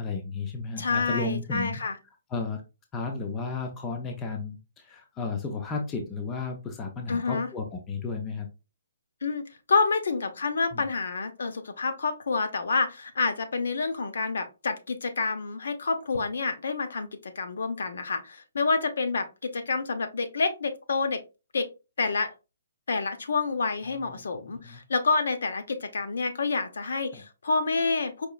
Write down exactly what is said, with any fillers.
อะไรอย่างงี้ใช่ไหมครับ ใช่ อาจจะรวมใชถึ่ง ค่ะ เอ่อ คลาส หรือว่าคอร์สในการ เอ่อ สุขภาพจิต หรือว่าปรึกษาปัญอหาะฮครอบคะ รัวแบบนี้ด้วยไหมครับ? อืม ก็ไม่ถึงกับขั้นว่าปัญหา เอ่อ สุขภาพครอบครัว แต่ว่าอาจจะเป็นในเรื่องของการแบบจัดกิจกรรมให้ครอบครัวเนี่ยได้มาทำกิจกรรมร่วมกันน่ะค่ะ ไม่ว่าจะเป็นแบบกิจกรรมสำหรับเด็กเล็ก เด็กโต เด็ก เด็กแต่ละ แต่ละช่วงวัยอ๋ให้เหมาะสม อ แล้วก็ในแต่ละกิจกรรมเนี่ยก็อยากจะให้ครับ พ่อแม่ ผู้